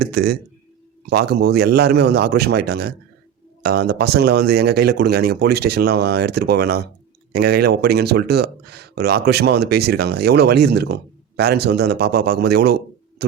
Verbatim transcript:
எடுத்து பார்க்கும்போது எல்லாருமே வந்து ஆக்ரோஷமாகிட்டாங்க. அந்த பசங்களை வந்து எங்கள் கையில் கொடுங்க, நீங்கள் போலீஸ் ஸ்டேஷன்லாம் எடுத்துகிட்டு போக வேணாம், எங்கள் கையில் ஒப்படைங்கன்னு சொல்லிட்டு ஒரு ஆக்ரோஷமாக வந்து பேசியிருக்காங்க. எவ்வளோ வலி இருந்திருக்கும். பேரண்ட்ஸ் வந்து அந்த பாப்பா பார்க்கும்போது எவ்வளோ